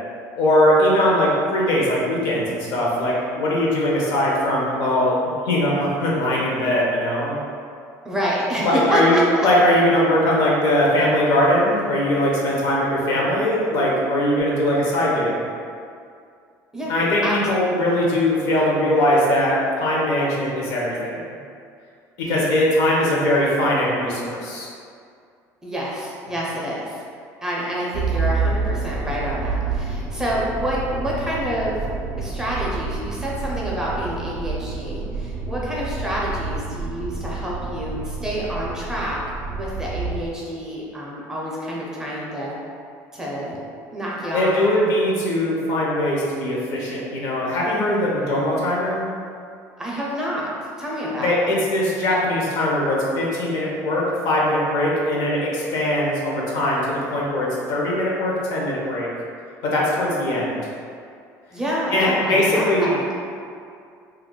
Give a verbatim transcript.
Or even on, like, free days, like weekends and stuff, like, what are you doing aside from, well, being up and lying in bed, you know? Like, are you like, are you gonna work on, like, the family garden? Are you gonna, like, spend time with your family? Like, or are you gonna do, like, a side gig? Yeah, I think I people really do fail to realize that time management is everything, because it time is a very finite resource. Yes, yes, it is. And and I think you're a hundred percent right on that. So what what kind of strategies you said something about being A D H D. What kind of strategies do you use to help you stay on track with the A D H D, um, always kind of trying to to knock you It off? it would be to find ways to be efficient, you know? Have you heard of the Domo timer? I have not. Tell me about it. I it's this Japanese timer where it's fifteen minute work, five minute break, and then it expands over time to the point where it's thirty minute work, ten minute break, but that's towards the end. Yeah, And, I I saw basically that.